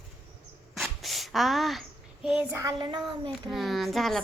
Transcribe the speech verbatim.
आ हे झालं ना मम्मी आता. हा, झाला